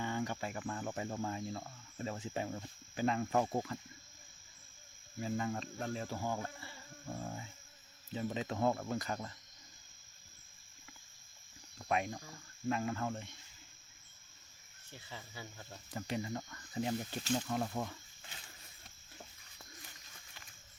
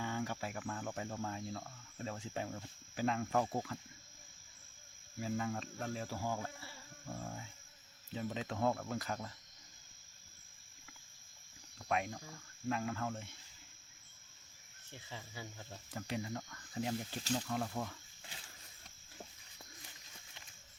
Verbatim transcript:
กลับไปกลับมาเราไปเรามาอยู่เนาะก็เดี๋ยวว่าสิไปไปนั่งเฝ้ากกครับเงินนั่งรัดเลี้ยวตัวหอกละยันบ่ได้ตัวหอกละเบิ่งคักละไปเนาะนั่งน้ำเฮาเลยเสียขาหันครับจำเป็นแล้วเนาะคะแนนอยากเก็บนกเฮาละพ่อ